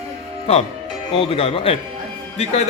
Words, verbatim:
Tamam. Oldu galiba. Evet. Dikkat edin.